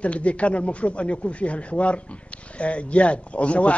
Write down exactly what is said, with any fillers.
الذي كان المفروض أن يكون فيها الحوار جاد سواء